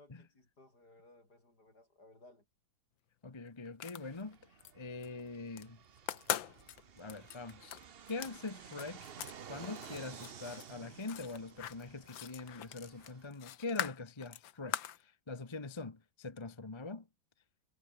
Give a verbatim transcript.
Qué chistoso, de verdad, me parece un novenazo. A ver, dale. Ok, ok, ok, bueno. Eh... A ver, vamos. ¿Qué hace Shrek cuando quiere asustar a la gente o a los personajes que querían ingresar a su pantano? ¿Qué era lo que hacía Shrek? Las opciones son: se transformaba,